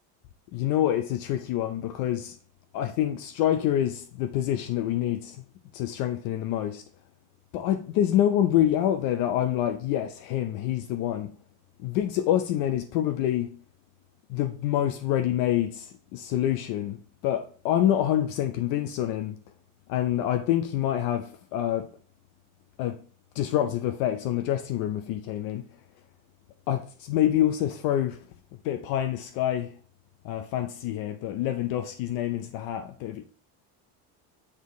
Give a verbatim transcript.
You know what? It's a tricky one because I think striker is the position that we need to strengthen in the most. But I, there's no one really out there that I'm like, yes, him, he's the one. Victor Osimhen is probably the most ready-made solution, but I'm not one hundred percent convinced on him, and I think he might have uh, a disruptive effect on the dressing room if he came in. I'd maybe also throw a bit of pie in the sky uh, fantasy here, but Lewandowski's name into the hat, a bit of